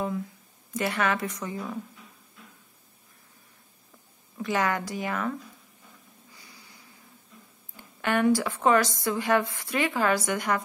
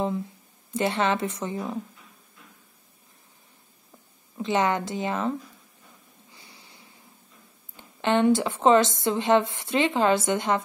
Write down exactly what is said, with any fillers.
um, they're happy for you, glad, yeah. And of course we have three cards that have